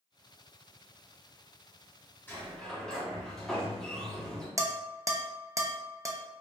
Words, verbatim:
(no speech)